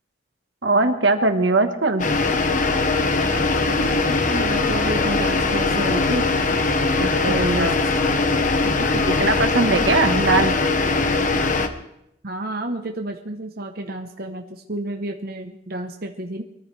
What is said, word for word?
और क्या कर रही हो आजकल? मैं तो अभी अपने स्कूल से आई थी। बस इतना पसंद है क्या डांस? हाँ हाँ, मुझे तो बचपन से शौक है डांस का। मैं तो स्कूल में भी अपने डांस करती थी।